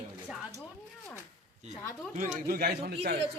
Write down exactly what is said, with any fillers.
চাদর না চাদর তুমি গাড়ি সামনে